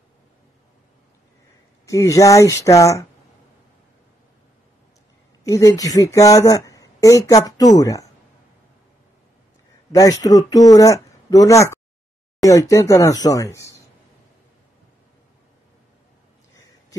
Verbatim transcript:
que já está identificada em captura da estrutura do NACOM em oitenta nações,